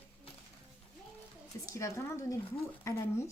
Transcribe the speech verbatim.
C'est ce qui va vraiment donner le goût à la mie.